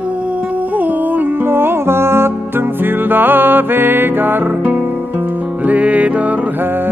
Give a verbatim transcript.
Moln och vattenfyllda vägar leder här.